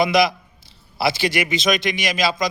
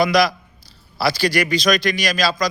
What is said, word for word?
সন্ধ্যা আজকে যে বিষয়টি নিয়ে আমি আপনাদের